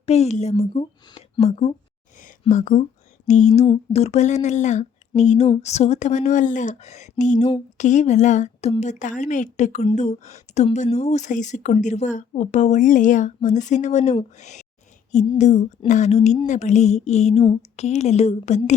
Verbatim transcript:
ತಪ್ಪೇ ಇಲ್ಲ ಮಗು. ಮಗು ಮಗು ನೀನು ದುರ್ಬಲನಲ್ಲ, ನೀನು ಸೋತವನೂ ಅಲ್ಲ. ನೀನು ಕೇವಲ ತುಂಬ ತಾಳ್ಮೆ ಇಟ್ಟುಕೊಂಡು ತುಂಬ ನೋವು ಸಹಿಸಿಕೊಂಡಿರುವ ಒಬ್ಬ ಒಳ್ಳೆಯ ಮನಸ್ಸಿನವನು. ಇಂದು ನಾನು ನಿನ್ನ ಬಳಿ ಏನು ಕೇಳಲು ಬಂದಿಲ್ಲ.